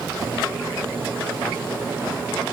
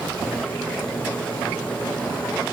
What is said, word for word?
(no speech)